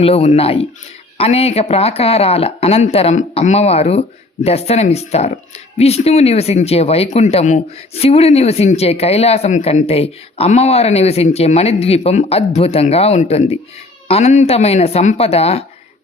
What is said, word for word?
లో ఉన్నాయి. అనేక ప్రాకారాల అనంతరం అమ్మవారు దర్శనమిస్తారు. విష్ణువు నివసించే వైకుంఠము, శివుడు నివసించే కైలాసం కంటే అమ్మవారు నివసించే మణిద్వీపం అద్భుతంగా ఉంటుంది. అనంతమైన సంపద